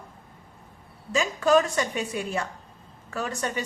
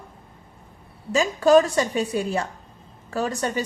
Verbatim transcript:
Then curved surface area. Curved surface